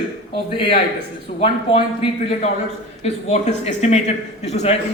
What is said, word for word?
of the A I business. So one point three trillion dollars is what is estimated. This was